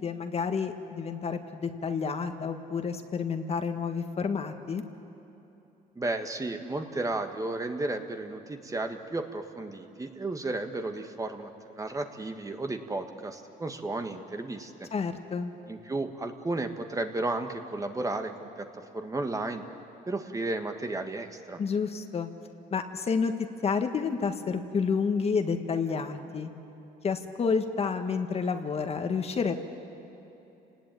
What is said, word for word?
e magari diventare più dettagliata oppure sperimentare nuovi formati? Beh, sì, molte radio renderebbero i notiziari più approfonditi e userebbero dei format narrativi o dei podcast con suoni e interviste. Certo. In più, alcune potrebbero anche collaborare con piattaforme online per offrire materiali extra. Giusto. Ma se i notiziari diventassero più lunghi e dettagliati, chi ascolta mentre lavora riuscirebbe